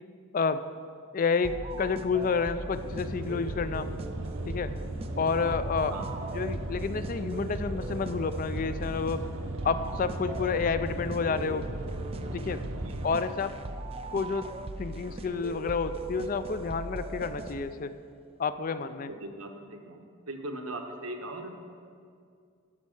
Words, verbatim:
अ, AI का जो tools वगैरह हैं उसको अच्छे से सीख लो यूज़ करना, ठीक है? और अ, जो लेकिन जैसे ह्यूमन टच में से मत भूलो अपना कि जैसे मतलब आप सब कुछ पूरा एआई पे डिपेंड हो जा रहे हो, ठीक है? और ऐसे आपको जो थिंकिंग स्किल वगैरह होती है उसे आपको ध्यान में रख के करना चाहिए इसे। आपका क्या मानना है? बिल्कुल, बिल्कुल आपने सही कहा। बिल्कुल मतलब आपने सही कहा और